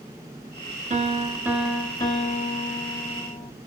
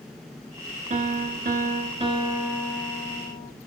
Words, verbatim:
(no speech)